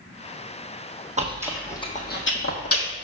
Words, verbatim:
(no speech)